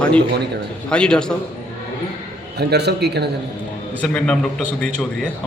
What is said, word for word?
हाँ जी हाँ जी डॉक्टर साहब हाँ डॉक्टर साहब की कहना चाहते हैं? सर मेरा नाम डॉक्टर सुधीर चौधरी है।